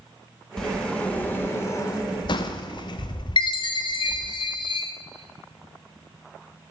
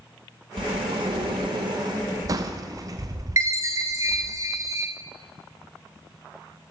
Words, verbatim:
(no speech)